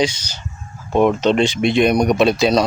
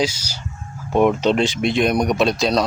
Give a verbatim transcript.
Guys, for today's video ay magapalit tayo ng